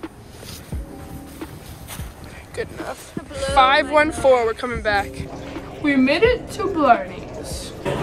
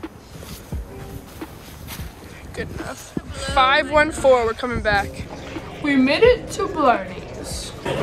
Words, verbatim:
Good enough. five one four, we're coming back. We made it to Blarney's.